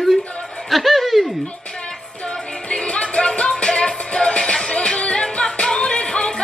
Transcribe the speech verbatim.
Hey!